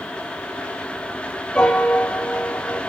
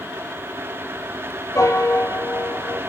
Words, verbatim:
(no speech)